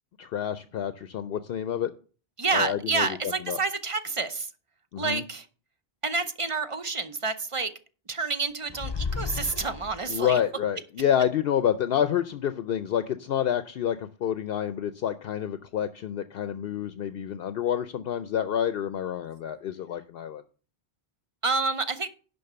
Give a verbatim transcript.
Trash Patch or something. What's the name of it? I Yeah, I do know what yeah, you're it's talking like the about. size of Texas. Mhm. Like and that's in our oceans, that's, like, turning into its own ecosystem, honestly, Right, right. like Yeah, I do know about that. Now I've heard some different things, like, it's not actually like a floating island, but it's, like, kind of a collection that kinda moves maybe even underwater sometimes, is that right, or am I wrong on that? Is it like an island? Um, I think